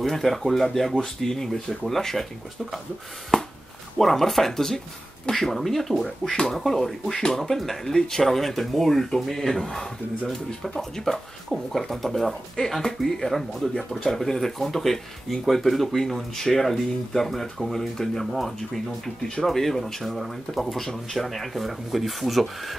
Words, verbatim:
ovviamente era con la De Agostini invece che con la Hachette in questo caso. Warhammer Fantasy, uscivano miniature, uscivano colori, uscivano pennelli, c'era ovviamente molto meno tendenzialmente rispetto a oggi, però comunque era tanta bella roba. E anche qui era il modo di approcciare, poi tenete conto che in quel periodo qui non c'era l'internet come lo intendiamo oggi, quindi non tutti ce l'avevano, c'era veramente poco, forse non c'era neanche, ma era comunque diffuso